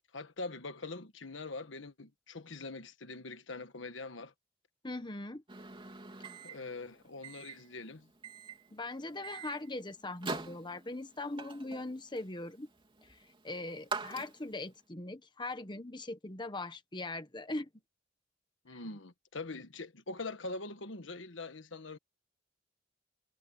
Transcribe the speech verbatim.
Hatta bir bakalım kimler var. Benim çok izlemek istediğim bir iki tane komedyen var. Hı hı. Ee, onları izleyelim. Bence de ve her gece sahne alıyorlar. Ben İstanbul'un bu yönünü seviyorum. Ee, her türlü etkinlik her gün bir şekilde var bir yerde. Hmm, tabii ce- o kadar kalabalık olunca illa insanların